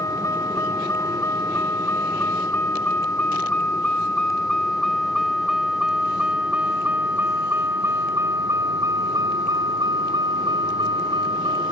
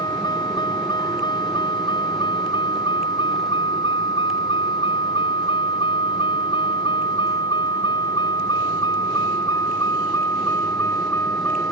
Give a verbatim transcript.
(no speech)